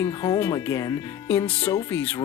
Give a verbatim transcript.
home again in Sophie's room.